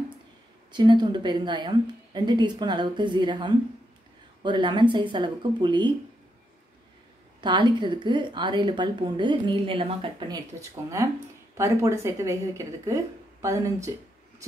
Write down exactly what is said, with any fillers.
சின்ன துண்டு பெருங்காயம், ரெண்டு டீஸ்பூன் அளவுக்கு ஜீரகம், ஒரு லெமன் சைஸ் அளவுக்கு புளி, தாளிக்கிறதுக்கு ஆறு ஏழு பல் பூண்டு நீள் நீளமாக கட் பண்ணி எடுத்து வச்சுக்கோங்க. பருப்போடு சேர்த்து வேக வைக்கிறதுக்கு பதினஞ்சு